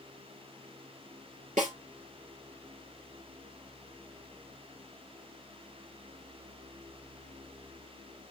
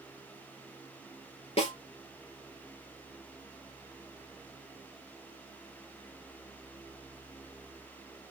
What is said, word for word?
(no speech)